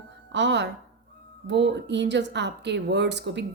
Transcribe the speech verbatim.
और वो एंजल्स आपके वर्ड्स को भी